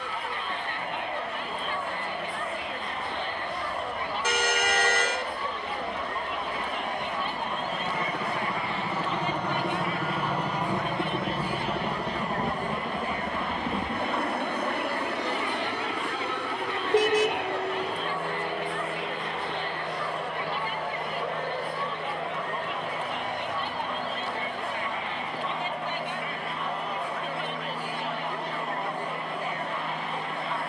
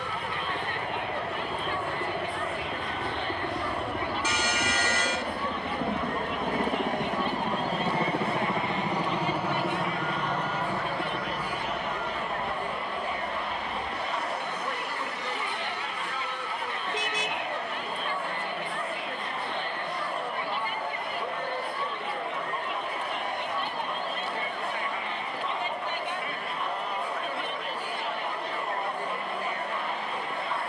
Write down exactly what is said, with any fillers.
(no speech)